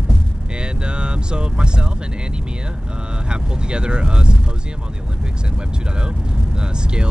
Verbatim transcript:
And um, so myself and Andy Mia uh, have pulled together a symposium on the Olympics and Web two point oh, uh, scale